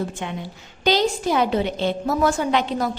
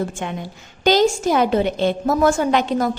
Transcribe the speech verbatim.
YouTube channel. Tasty ആയിട്ട് ഒരു egg momos ഉണ്ടാക്കി നോക്കി.